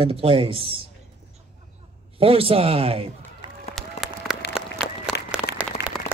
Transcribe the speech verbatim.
into place. Forsyth.